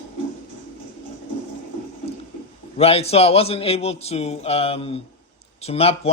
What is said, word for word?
Right, so I wasn't able to um, to map one.